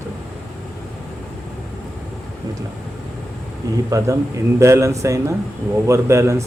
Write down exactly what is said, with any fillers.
ఇట్లా ఈ పదం ఇన్బ్యాలెన్స్ అయినా ఓవర్ బ్యాలెన్స్